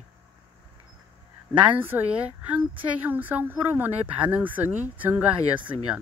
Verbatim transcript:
난소의 항체 형성 호르몬의 반응성이 증가하였으면